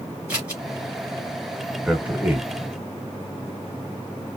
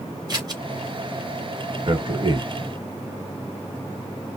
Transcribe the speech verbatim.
Chapter eight.